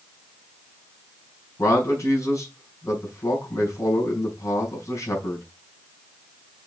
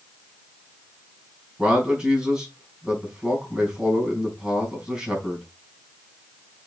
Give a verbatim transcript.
Grant, O Jesus, that the flock may follow in the path of the shepherd.